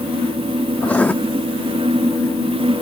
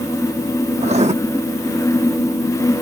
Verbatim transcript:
(no speech)